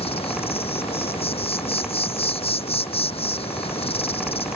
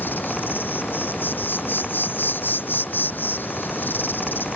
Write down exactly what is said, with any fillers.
(no speech)